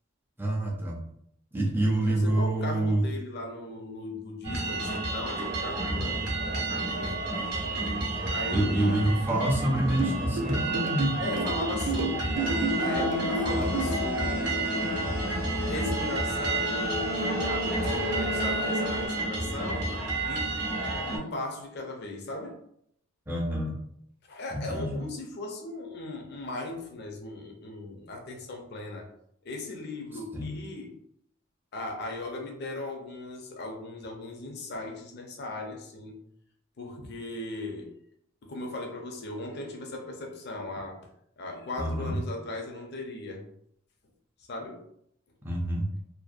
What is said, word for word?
Ah, tá. E, e o Aí você põe o cargo livro. dele lá no, no budismo, etc e tal, tem um cargo dele lá. E, e o livro fala sobre meditação. É, falava sobre, na época, falava sobre respiração, sabe, essa respiração, e um passo de cada vez, sabe? Uhum. É, é como se fosse um, um, um mindfulness, um, um atenção plena. Esse livro e a, a yoga me deram alguns, alguns, alguns insights nessa área, assim, porque, como eu falei para você, ontem eu tive essa percepção, há, há quatro uhum. anos atrás eu não teria, sabe? Uhum.